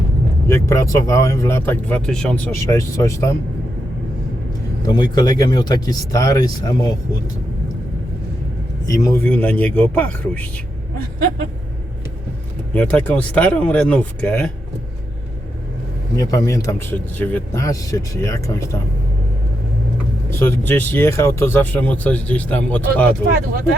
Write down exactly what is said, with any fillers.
jak pracowałem w latach dwa tysiące szóstym, coś tam, to mój kolega miał taki stary samochód i mówił na niego Pachruść. Miał taką starą renówkę, nie pamiętam czy dziewiętnaście, czy jakąś tam, co gdzieś jechał, to zawsze mu coś gdzieś tam odpadło. Odpadło, tak?